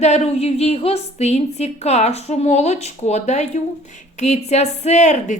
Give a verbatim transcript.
Дарую їй гостинці, кашу, молочко даю. Киця сердиться.